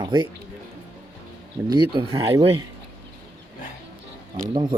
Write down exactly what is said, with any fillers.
เฮ้ยมันรีบต้องหายเว้ยมันต้อง